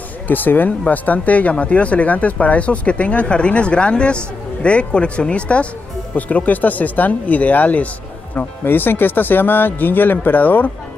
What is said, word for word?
que se ven bastante llamativas, elegantes. Para esos que tengan jardines grandes de coleccionistas, pues creo que estas están ideales. No, me dicen que esta se llama Ginja el Emperador,